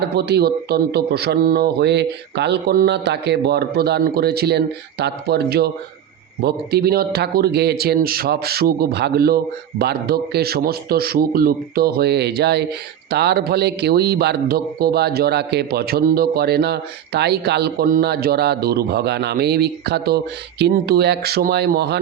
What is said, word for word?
তার প্রতি অত্যন্ত প্রসন্ন হয়ে কালকন্যা তাকে বর প্রদান করেছিলেন। তাৎপর্য: ভক্তিবিনোদ ঠাকুর গেয়েছেন, সব সুখ ভাগল, বার্ধক্যে সমস্ত সুখ লুপ্ত হয়ে যায়। তার ফলে কেউই বার্ধক্য বা জরাকে পছন্দ করে না, তাই কালকন্যা জরা দুর্ভগা নামে বিখ্যাত। কিন্তু এক সময় মহান